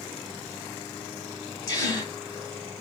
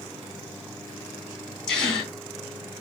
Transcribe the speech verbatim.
(no speech)